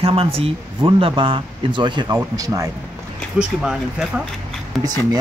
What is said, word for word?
kann man sie wunderbar in solche Rauten schneiden. Frisch gemahlenen Pfeffer, ein bisschen mehr